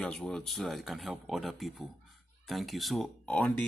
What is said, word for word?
as well so that it can help other people. Thank you. So on the